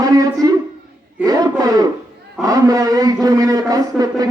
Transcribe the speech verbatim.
হারিয়েছি, এরপরে আমরা এই জমিনে কাজ করতে